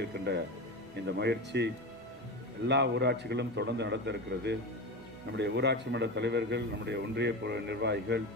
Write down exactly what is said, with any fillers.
இருக்கின்ற இந்த முயற்சி எல்லா ஊராட்சிகளும் தொடர்ந்து நடத்த இருக்கிறது. நம்முடைய ஊராட்சி மன்ற தலைவர்கள், நம்முடைய ஒன்றிய நிர்வாகிகள்